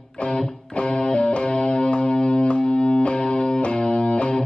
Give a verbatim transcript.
(no speech)